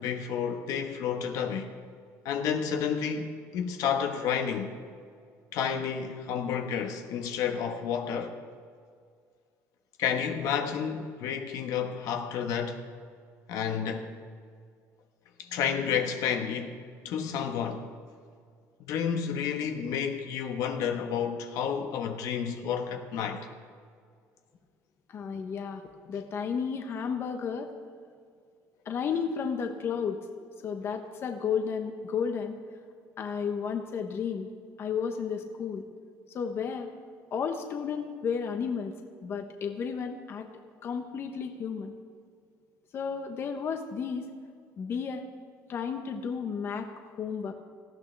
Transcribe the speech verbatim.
before they floated away. And then suddenly it started raining tiny hamburgers instead of water. Can you imagine waking up after that and trying to explain it to someone? Dreams really make you wonder about how our dreams work at night. Uh, yeah, the tiny hamburger raining from the clouds. So that's a golden, golden. I once a dreamed I was in the school. So where all students were animals, but everyone act completely human. So there was this bear trying to do mac homework